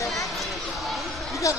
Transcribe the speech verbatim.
You got